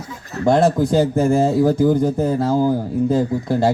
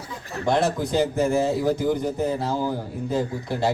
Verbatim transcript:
ಭಾಳ ಖುಷಿ ಆಗ್ತಾ ಇದೆ. ಇವತ್ತು ಇವ್ರ ಜೊತೆ ನಾವು ಹಿಂದೆ ಕೂತ್ಕೊಂಡು